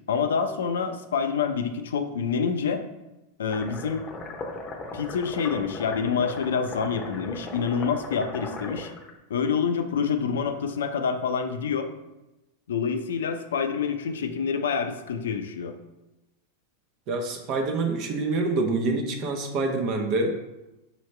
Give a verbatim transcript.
Ama daha sonra Spider-Man bir iki çok ünlenince e, bizim Peter şey demiş, ya benim maaşıma biraz zam yapın demiş. İnanılmaz fiyatlar istemiş. Öyle olunca proje durma noktasına kadar falan gidiyor. Dolayısıyla Spider-Man üçün çekimleri bayağı bir sıkıntıya düşüyor. Ya Spider-Man üçü bilmiyorum da bu yeni çıkan Spider-Man'de